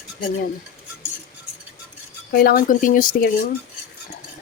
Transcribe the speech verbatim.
Ganyan. Kailangan continuous stirring.